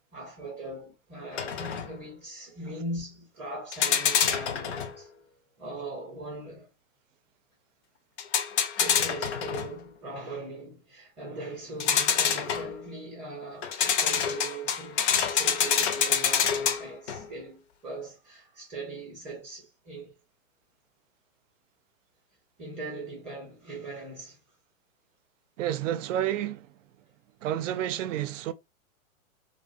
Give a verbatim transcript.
of the uh, which means crops and uh, uh, one processed properly, and then so definitely uh, continue to science help us study such in interdependence. Yes, that's why conservation is so